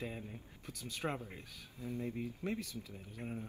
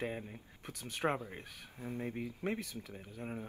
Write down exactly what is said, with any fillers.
standing. Put some strawberries and maybe maybe some tomatoes. I don't know.